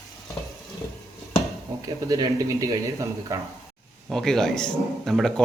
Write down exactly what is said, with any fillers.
Okay, അപ്പോൾ ഇത് രണ്ട് മിനിറ്റ് കഴിഞ്ഞിട്ട് നമുക്ക് കാണാം. ഓക്കെ ഗായ്സ്, നമ്മുടെ